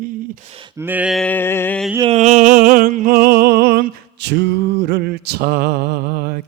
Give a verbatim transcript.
내 영혼 주를 찾